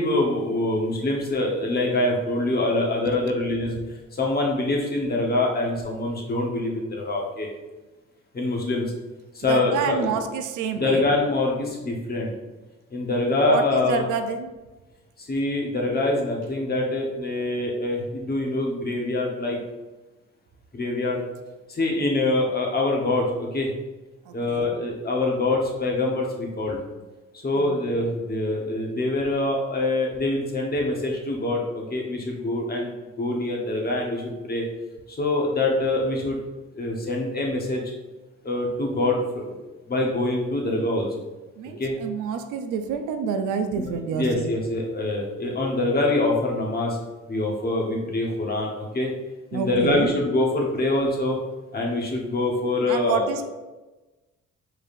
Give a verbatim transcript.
uh, Muslims, uh, like I have told you, other other other religions. Someone believes in dargah and someone don't believe in dargah. Okay, in Muslims, so, Dargah and so mosque is same, dargah right? and morgue is different. In dargah, What is uh, dargah then? see, dargah is nothing that uh, they uh, do. You know, graveyard like graveyard. See, in uh, uh, our gods, okay, Okay. uh, our gods, Pegambers we called. So the, the, they were uh, uh, they will send a message to God. Okay, we should go and go near Dargah and we should pray. So that uh, we should uh, send a message uh, to God fr- by going to Dargah also. Means a Okay. mosque is different and dargah is different, you're Yes, saying. yes. Uh, uh, on Dargah we offer namaz, we offer, we pray Quran. Okay, in Dargah we Okay. should go for pray also, and we should go for And what uh, is